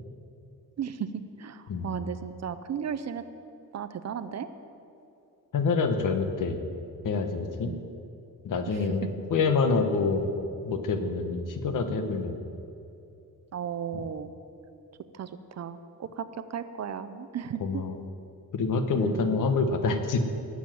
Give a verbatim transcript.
와, 근데 진짜 큰 결심했다. 대단한데? 한 살이라도 젊을 때 해야지, 그치? 나중에 후회만 하고 못 해보느니 시도라도 해보려고. 어, 좋다, 좋다. 꼭 합격할 거야. 고마워. 그리고 학교 못하면 화물 받아야지.